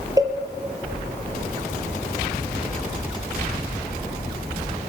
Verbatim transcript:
(no speech)